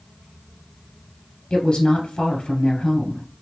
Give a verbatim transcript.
It was not far from their home.